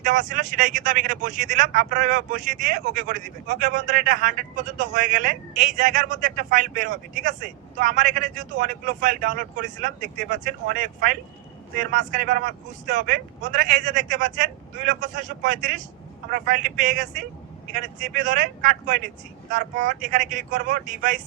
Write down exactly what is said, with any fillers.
দেওয়া ছিল সেটাই কিন্তু আমি এখানে বসিয়ে দিলাম। আপনারা এভাবে বসিয়ে দিয়ে ওকে করে দিবেন। ওকে বন্ধুরা, এটা হান্ড্রেড পর্যন্ত হয়ে গেলে এই জায়গার মধ্যে একটা ফাইল বের হবে, ঠিক আছে। তো আমার এখানে যেহেতু অনেকগুলো ফাইল ডাউনলোড করেছিলাম, দেখতে পাচ্ছেন অনেক ফাইল, তো এর মাঝখানে এবার আমার খুঁজতে হবে। বন্ধুরা এই যে দেখতে পাচ্ছেন দুই লক্ষ ছয়শো পঁয়ত্রিশ আমরা ফাইলটি পেয়ে গেছি। এখানে চেপে ধরে কাট করে নিচ্ছি, তারপর এখানে ক্লিক করব ডিভাইস